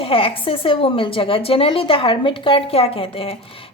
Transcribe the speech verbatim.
है, एक्सेस है, वो मिल जाएगा। जनरली द हर्मिट कार्ड क्या कहते हैं,